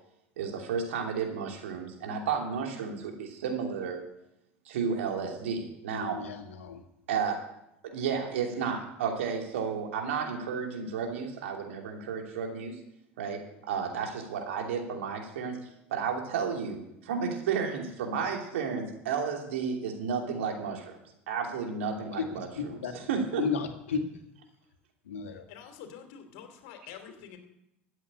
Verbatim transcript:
It was the first time I did mushrooms, and I thought mushrooms would be similar to L S D. Now, yeah, no. uh, yeah, it's not, okay? So I'm not encouraging drug use. I would never encourage drug use, right? Uh, that's just what I did from my experience. But I will tell you, from experience, from my experience, L S D is nothing like mushrooms. Absolutely nothing like mushrooms. And also, don't do, don't try everything in